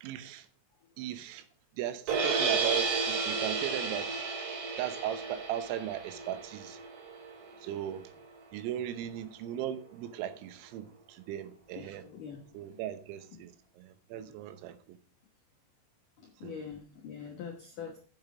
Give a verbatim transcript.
if if they are still talking about it, you can tell them that that's outside outside my expertise. So you don't really need, you will not look like a fool to them. Um Yeah. so that's just it. Um that's the ones I could say. Yeah, yeah, that's that.